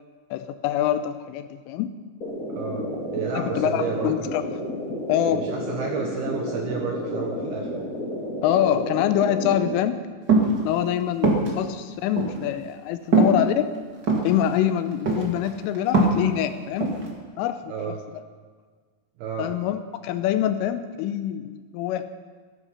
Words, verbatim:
الفتاحي برضه الحاجات دي فاهم. اه هي انا لعبة كنت مسلية بلعب برضه. كونترا. مش اه أحسن حاجة بس هي مسلية برضه في الأول وفي الآخر. اه كان عندي واحد صاحبي فاهم ان هو دايما تخصص فاهم مش لاقي- عايز تدور عليه اي ما اي مجموعة بنات كده بيلعب هتلاقيه هناك فاهم. عارف الشخص اه ده. اه فالمهم هو كان دايما فاهم تلاقيه جواه